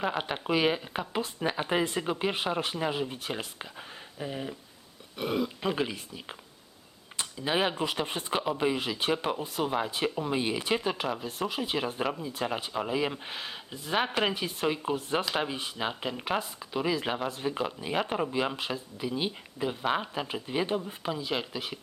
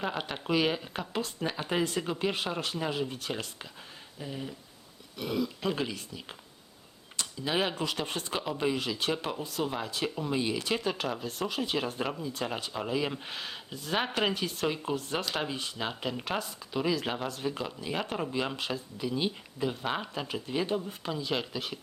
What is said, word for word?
atakuje kapustnę, a to jest jego pierwsza roślina żywicielska, glistnik. No jak już to wszystko obejrzycie, pousuwacie, umyjecie, to trzeba wysuszyć, rozdrobnić, zalać olejem, zakręcić w słoiku, zostawić na ten czas, który jest dla Was wygodny. Ja to robiłam przez dni dwa, znaczy dwie doby, w poniedziałek to się